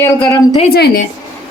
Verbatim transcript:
તેલ ગરમ થઈ જાય ને